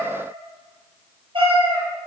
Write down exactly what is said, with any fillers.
(no speech)